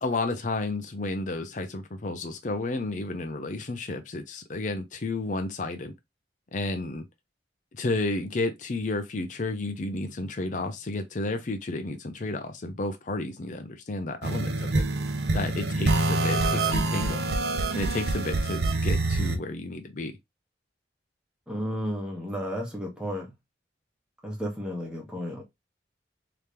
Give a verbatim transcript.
a lot of times when those types of proposals go in, even in relationships, it's again too one-sided. And to get to your future, you do need some trade-offs. To get to their future, they need some trade-offs. And both parties need to understand that element of it. That it takes a bit, it takes two tango. And it takes a bit to get to where you need to be. Mm, no, that's a good point. That's definitely a good point.